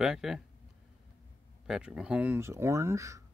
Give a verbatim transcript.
back there. Patrick Mahomes orange.